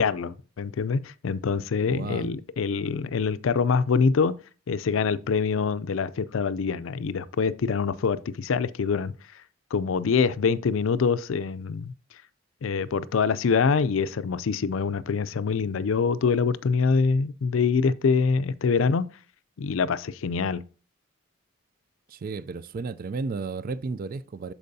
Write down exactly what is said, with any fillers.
guiarlo, ¿me entiendes? Entonces, Wow. el, el, el, el carro más bonito eh, se gana el premio de la fiesta valdiviana y después tiran unos fuegos artificiales que duran como diez veinte minutos en- eh, por toda la ciudad y es hermosísimo, es una experiencia muy linda. Yo tuve la oportunidad de, de ir este, este verano y la pasé genial. Che, pero suena tremendo, re pintoresco.